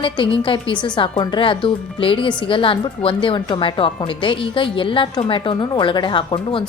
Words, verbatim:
ತೆಂಗಿನಕಾಯಿ ಪೀಸಸ್ ಹಾಕೊಂಡ್ರೆ ಅದು ಬ್ಲೇಡ್ಗೆ ಸಿಗಲ್ಲ ಅಂದ್ಬಿಟ್ಟು ಒಂದೇ ಒಂದು ಟೊಮ್ಯಾಟೊ ಹಾಕೊಂಡಿದ್ದೆ. ಈಗ ಎಲ್ಲ ಟೊಮ್ಯಾಟೋನು ಒಳಗಡೆ ಹಾಕೊಂಡು ಒಂದು